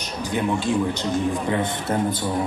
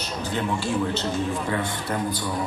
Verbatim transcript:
Dwie mogiły, czyli wbrew temu, co